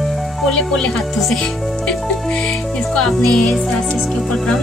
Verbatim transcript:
पोले पोले हाथों से इसको आपने इस तरह से इसके ऊपर क्रम